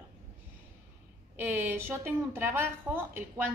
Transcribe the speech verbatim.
Eh, yo tengo un trabajo, el cual